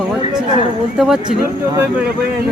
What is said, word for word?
বলতে পারছি না।